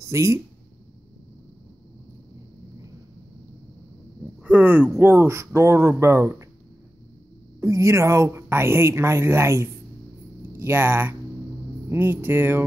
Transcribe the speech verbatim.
See? Hey, what's that about? You know, I hate my life. Yeah, me too.